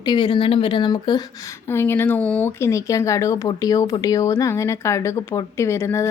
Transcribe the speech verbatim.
പൊട്ടി വരുന്നിടം വരെ നമുക്ക് ഇങ്ങനെ നോക്കി നിൽക്കാം. കടുക് പൊട്ടിയോ പൊട്ടിയോ എന്ന്. അങ്ങനെ കടുക് പൊട്ടി വരുന്നത്